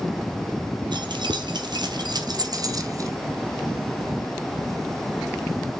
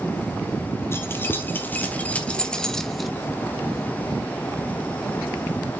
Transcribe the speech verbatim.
(no speech)